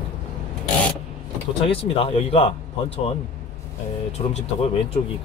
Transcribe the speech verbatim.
도착했습니다. 여기가 번천 에, 졸음쉼터고요. 왼쪽이